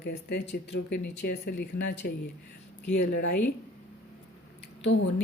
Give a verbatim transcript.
कहते हैं चित्रों के नीचे ऐसे लिखना चाहिए कि ये लड़ाई तो होनी